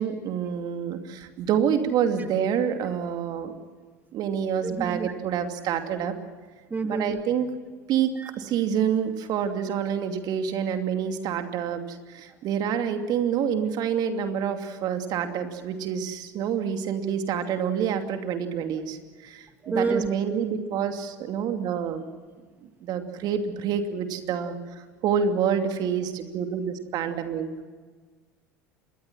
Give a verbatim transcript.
Mm, though it was there uh, many years back, it would have started up. But I Mm-hmm. think peak season for this online education and many startups, there are, I think, no infinite number of uh, startups which is no recently started only after twenty twenties. That is Mm. mainly because you know the the great break which the whole world faced due to this pandemic.